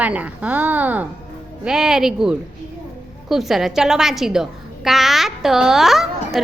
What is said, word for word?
હા very good, ખૂબ સરસ. ચલો વાંચી દો. કાત